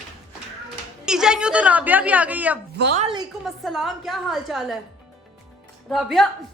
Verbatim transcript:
तो राबिया भी आ गई है। वालेकुम अस्सलाम, क्या हाल चाल है राबिया?